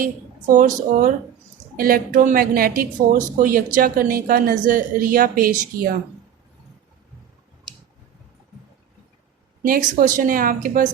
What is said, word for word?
Force और electromagnetic force को यकजा करने का नज़रिया पेश किया। नेक्स्ट क्वेश्चन है आपके पास